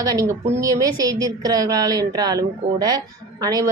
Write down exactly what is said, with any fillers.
நீங்கள் புண்ணியமே செய்திருக்கிறார்கள் என்றாலும் கூட அனைவரும்